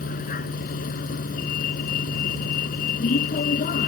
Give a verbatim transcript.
Please hold on.